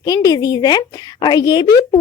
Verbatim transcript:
skin disease है और ये भी